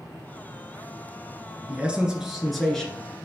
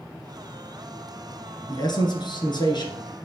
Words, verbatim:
The essence of sensation.